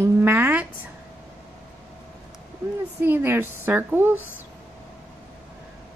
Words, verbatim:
matte. Let's see, there's circles.